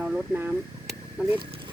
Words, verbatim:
เราลดน้ำเมล็ด